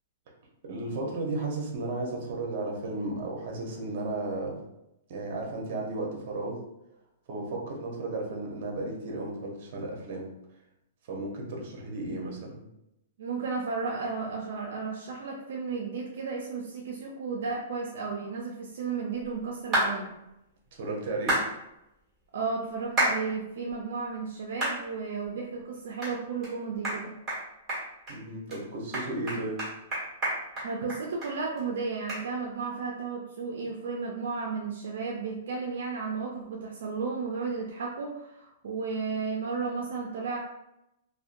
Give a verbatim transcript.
الفترة دي حاسس إن أنا عايز أتفرج على فيلم، أو حاسس إن أنا يعني عارفة أنتي عندي وقت فراغ، فبفكر إن أتفرج على فيلم، لأن أنا بقالي كتير أوي متفرجتش على أفلام. فممكن ترشحي لي إيه مثلا؟ ممكن أفر- أشر- ارشح لك فيلم جديد كده اسمه سيكي سوكو، ده كويس قوي، نازل في السينما جديد ومكسر الدنيا. اتفرجتي عليه؟ اه اتفرجت عليه، في مجموعة من الشباب و- وبيحكي قصة حلوة وكله كوميدي كده. مهم. طب قصته إيه طيب؟ هي قصته كلها كوميدية، يعني فيها مجموعة، فيها طه دسوقي وفي مجموعة من الشباب، بيتكلم يعني عن مواقف بتحصل لهم وبيقعدوا يضحكوا. ومرة مثلا طلع